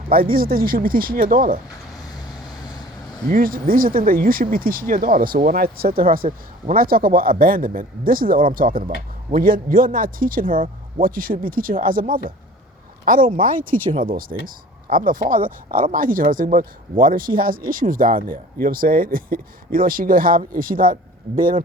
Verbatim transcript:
Like, these are things you should be teaching your daughter. You, these are things that you should be teaching your daughter. So when I said to her, I said, when I talk about abandonment, this is what I'm talking about. When you're, you're not teaching her what you should be teaching her as a mother. I don't mind teaching her those things. I'm the father. I don't mind teaching her those things, but what if she has issues down there? You know what I'm saying? You know, she could have, if she's not being